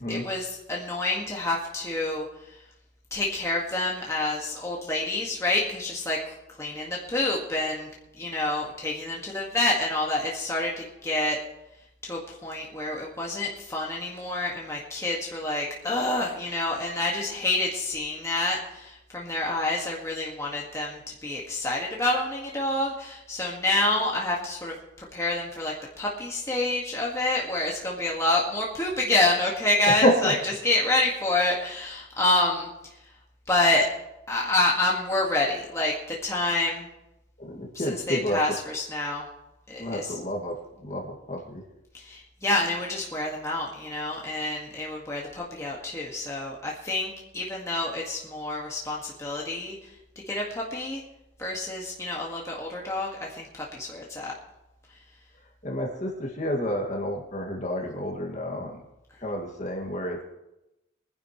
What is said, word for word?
It Mhm. was annoying to have to take care of them as old ladies, right? 'Cause just, like, cleaning the poop and, you know, taking them to the vet and all that, it started to get to a point where it wasn't fun anymore, and my kids were like, "Ugh," you know, and I just hated seeing that from their eyes. I really wanted them to be excited about owning a dog. So now I have to sort of prepare them for, like, the puppy stage of it, where it's gonna be a lot more poop again, okay, guys? Like, just get ready for it. Um, but I I I'm we're ready. Like, the time The since kids they would like passed to for us now I have to is love a love a puppy. Yeah, and it would just wear them out, you know, and it would wear the puppy out too. So I think even though it's more responsibility to get a puppy versus, you know, a little bit older dog, I think puppy's where it's at. And my sister, she has a an old or her dog is older now, and kind of the same where